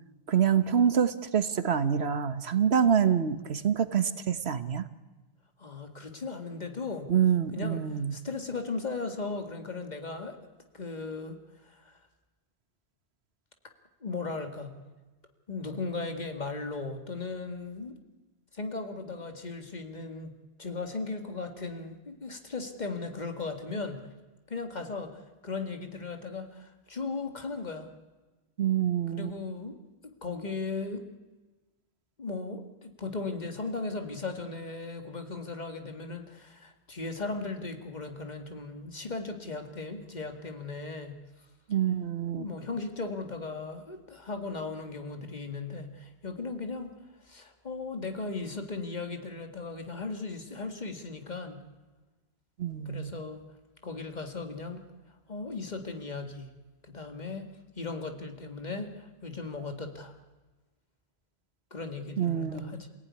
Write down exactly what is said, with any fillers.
그냥 평소 스트레스가 아니라 상당한 그 심각한 스트레스 아니야? 아 그렇지는 않은데도 음, 그냥 음, 스트레스가 좀 쌓여서 그러니까는 내가 그 뭐랄까 누군가에게 말로 또는 생각으로다가 지을 수 있는 죄가 생길 것 같은 스트레스 때문에 그럴 것 같으면 그냥 가서 그런 얘기들을 갖다가 쭉 하는 거야. 음, 그리고 거기에 뭐 보통 이제 성당에서 미사 전에 고백성사를 하게 되면은 뒤에 사람들도 있고 그러니까는 좀 시간적 제약, 때, 제약 때문에 뭐 음, 형식적으로다가 하고 나오는 경우들이 있는데 여기는 그냥 어 내가 있었던 이야기들을 갖다가 그냥 할 수 있, 할 수 있으니까 음, 그래서 거기를 가서 그냥 어 있었던 이야기 그 다음에 이런 것들 때문에 요즘 뭐 어떻다 그런 얘기들을 갖다가 음. 하지.